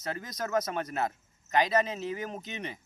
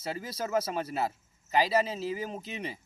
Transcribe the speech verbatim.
સર્વે સર્વ સમજનાર, કાયદાને નેવે મૂકીને